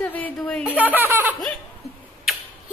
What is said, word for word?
सफेद हुए